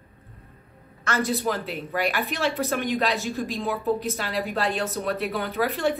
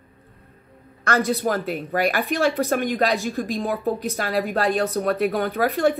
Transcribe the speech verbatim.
on just one thing, right? I feel like for some of you guys, you could be more focused on everybody else and what they're going through. I feel like